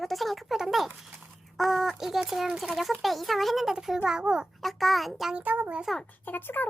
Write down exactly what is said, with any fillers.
이것도 생일 커플던데 어 이게 지금 제가 여섯 배 이상을 했는데도 불구하고 약간 양이 적어 보여서 제가 추가로